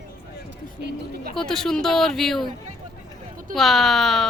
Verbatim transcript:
কত সুন্দর view. Wow.